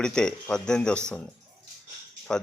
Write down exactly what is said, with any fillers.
కూడితే పద్దెనిమిది వస్తుంది.